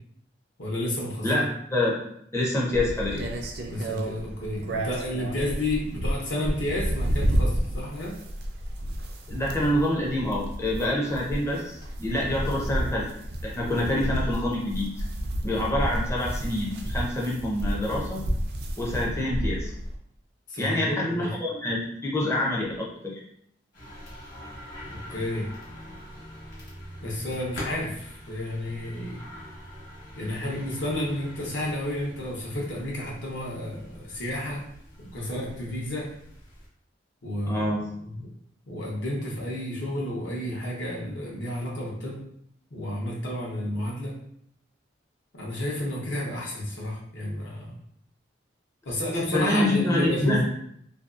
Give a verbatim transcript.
ولا لسه متخصص؟ لا انت لسه امتياز حاليا. انستنت لسه امتياز، هيل اوكي. انت جرافت الامتياز معين. دي بتقعد سنه امتياز وبعد كده تتخصص صح كده؟ ده كان النظام القديم اه بقاله سنتين بس. لا دي يعتبر سنه ثالثه، احنا كنا تاني سنه في النظام الجديد. بيبقى عباره عن سبع سنين، خمسه منهم دراسه وسنتين امتياز. يعني لحد ما هو في جزء عملي اكتر يعني. اوكي. بس مش عارف يعني يعني احنا بالنسبه لنا ان انت سهل قوي ان انت لو سافرت امريكا حتى مع سياحه وكسرت فيزا و... اه وقدمت في اي شغل واي حاجه ليها علاقه بالطب وعملت طبعا المعادله، انا شايف انه كده هيبقى احسن الصراحه يعني ما... بس انا بصراحه يعني اللي بشوف